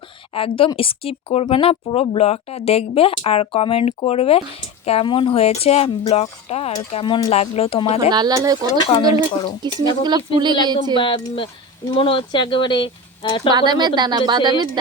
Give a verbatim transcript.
একদম স্কিপ করবে না, পুরো ব্লগটা দেখবে আর কমেন্ট করবে কেমন হয়েছে ব্লগটা আর কেমন লাগলো তোমাদের। লাল লাল হয়ে কত কমেন্ট করো। কিশমিশগুলো ফুলে গিয়েছে, মনে হচ্ছে একেবারে বাদামের দানা বাদামের